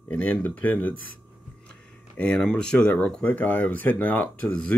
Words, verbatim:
in Independence. And I'm going to show that real quick. I was heading out to the zoo